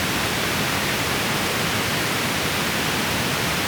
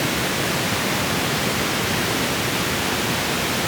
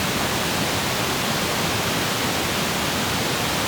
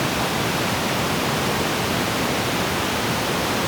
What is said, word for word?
(no speech)